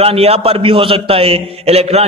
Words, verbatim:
electron यहाँ पर भी हो सकता है, इलेक्ट्रॉन